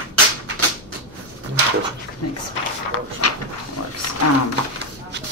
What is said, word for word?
Thanks. Works. Um,